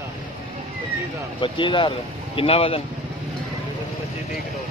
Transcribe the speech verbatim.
पच्ची हजार किन्ना वजन? पच्ची तीह किलो।